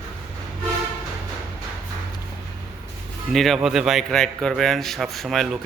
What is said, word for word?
নিরাপদে bike ride করবেন, সব সময় লোকে